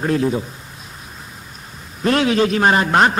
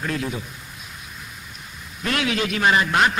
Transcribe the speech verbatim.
पकड़ी लीधो. વિનય વિજયજી મહારાજ બાદ